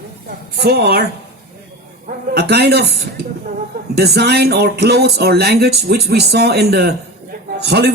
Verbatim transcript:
for a kind of design or clothes or language which we saw in the Hollywood